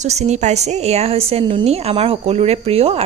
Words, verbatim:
চিনি পাইছে এয়া হৈছে নুনি আমাৰ সকলোৰে প্ৰিয়